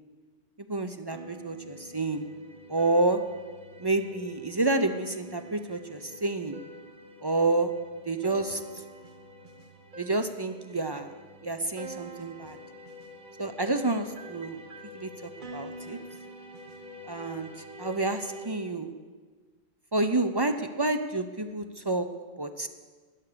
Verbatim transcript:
People misinterpret what you're saying, or maybe is either they misinterpret what you're saying, or they just they just think you are you are saying something bad. So I just want us to quickly talk about it, and I'll be asking you, for you, why do why do people talk but